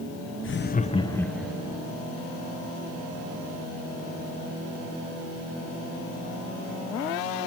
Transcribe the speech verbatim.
(no speech)